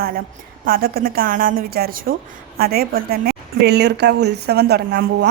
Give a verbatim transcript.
കാലം. അപ്പോൾ അതൊക്കെ ഒന്ന് കാണാമെന്ന് വിചാരിച്ചു. അതേപോലെ തന്നെ വെള്ളിയൂർക്കാവ് ഉത്സവം തുടങ്ങാൻ പോവാം.